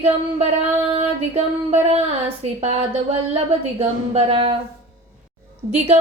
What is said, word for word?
Digambara Digambara Shripad Vallabh Digambara Digambara